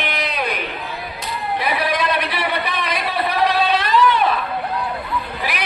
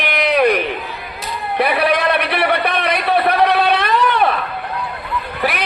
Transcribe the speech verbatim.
కేకలయ్యాల విజులు కొట్టాల రైతు సోదరులారా.